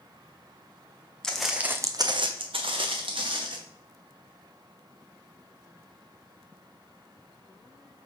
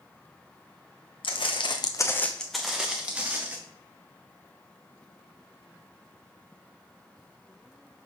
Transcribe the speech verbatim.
(no speech)